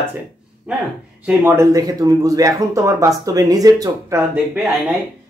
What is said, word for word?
আছে, হ্যাঁ সেই মডেল দেখে তুমি বুঝবে। এখন তোমার বাস্তবে নিজের চোখটা দেখবে, আয়নায়